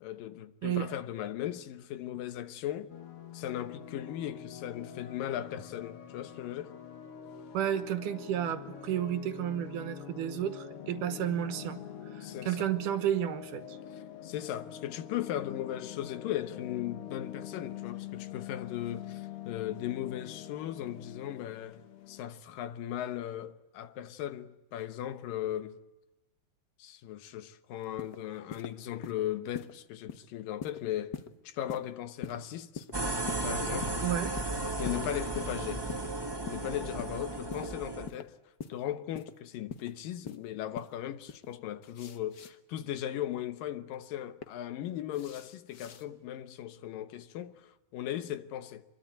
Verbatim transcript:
euh, de ne Oui. pas faire de mal. Même s'il fait de mauvaises actions, ça n'implique que lui et que ça ne fait de mal à personne. Tu vois ce que je veux dire? Ouais, quelqu'un qui a pour priorité quand même le bien-être des autres et pas seulement le sien. C'est ça. Quelqu'un de bienveillant en fait. C'est ça. Parce que tu peux faire de mauvaises choses et tout et être une bonne personne, tu vois. Parce que tu peux faire de, euh, des mauvaises choses en te disant, ben, ça fera de mal euh, à personne. Par exemple, euh, je, je prends un, un- un exemple bête parce que c'est tout ce qui me vient en tête, mais tu peux avoir des pensées racistes, par exemple, Ouais. et ne pas les propager. Ne pas les dire à voix haute, le penser dans ta tête, te rendre compte que c'est une bêtise, mais l'avoir quand même, parce que je pense qu'on a toujours, euh, tous déjà eu au moins une fois une pensée un, un minimum raciste et qu'après, même si on se remet en question, on a eu cette pensée.